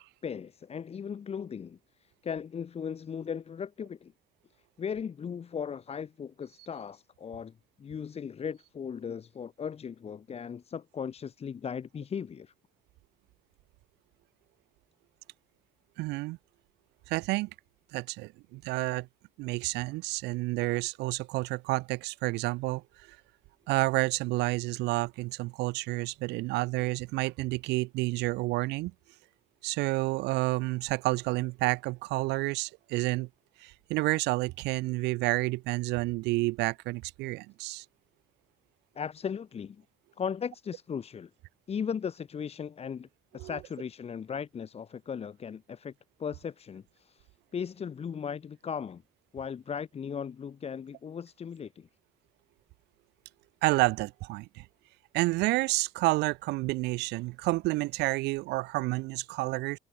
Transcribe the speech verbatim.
pens, and even clothing can influence mood and productivity. Wearing blue for a high focus task or using red folders for urgent work can subconsciously guide behavior. Hmm. So I think that's it. That makes sense. And there's also cultural context. For example, uh, red symbolizes luck in some cultures, but in others, it might indicate danger or warning. So, um, psychological impact of colors isn't universal. It can be vary depends on the background experience. Absolutely. Context is crucial. Even the situation and saturation and brightness of a color can affect perception. Pastel blue might be calming, while bright neon blue can be overstimulating. I love that point. And there's color combination, complementary or harmonious colors